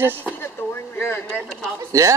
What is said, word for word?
Just, you see the thorn right there? Yeah.